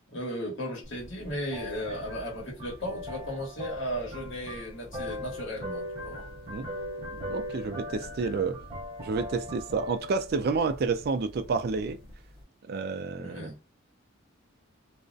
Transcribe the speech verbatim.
Heu, comme je t'ai dit, mais heu, ave avec le temps, tu vas commencer à jeûner natu naturellement, tu vois? Mmh. OK, je vais tester le je vais tester ça. En tout cas, c'était vraiment intéressant de te parler, heu Ouais.